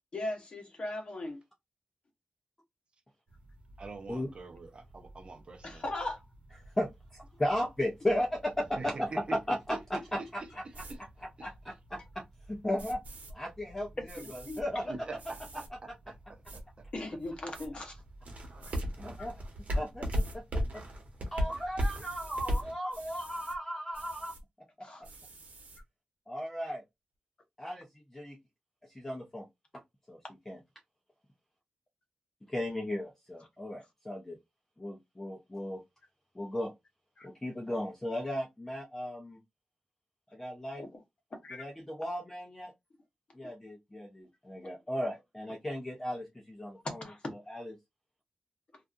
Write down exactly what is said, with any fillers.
Yes, she's traveling. I don't want Gerber. I, I, I want breast milk. Stop it. I can help you, but oh, hell no. All right. Alice, you, she's on the phone, so she can't. You can't even hear us. So, all right, it's all good. We'll we'll we'll we'll go. We'll keep it going. So I got Matt. Um, I got Light. Did I get the Wild Man yet? Yeah, I did. Yeah, I did. And I got all right. And I can't get Alice because she's on the phone. So Alice,